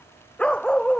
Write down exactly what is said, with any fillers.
(no speech)